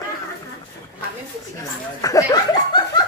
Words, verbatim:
(no speech)